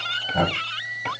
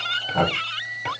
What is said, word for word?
(no speech)